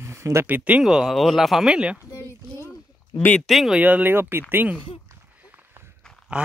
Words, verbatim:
¿De Pitingo o la familia? De Vitingo. Vitingo, yo le digo Pitingo.